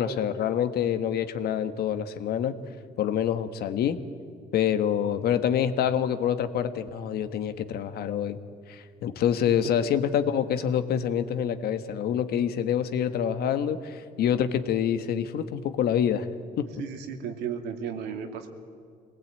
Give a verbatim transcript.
O sea, realmente no había hecho nada en toda la semana, por lo menos salí, pero, pero también estaba como que por otra parte, no, yo tenía que trabajar hoy. Entonces, o sea, siempre están como que esos dos pensamientos en la cabeza, ¿no? Uno que dice, debo seguir trabajando, y otro que te dice, disfruta un poco la vida. Sí, sí, sí, te entiendo, te entiendo, a mí me pasa.